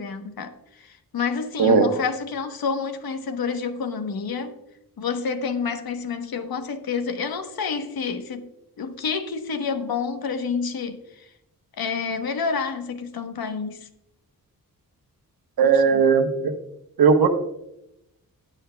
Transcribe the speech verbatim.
Entendo, cara. Mas assim, eu É, confesso que não sou muito conhecedora de economia. Você tem mais conhecimento que eu, com certeza. Eu não sei se, se o que que seria bom para a gente é, melhorar essa questão do país. O que? eu,